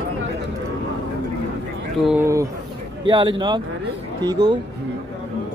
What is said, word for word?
तो क्या हाल है जनाब, ठीक हो?